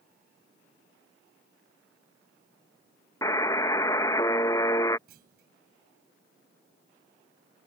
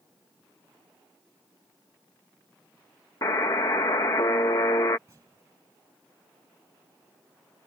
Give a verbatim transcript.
(no speech)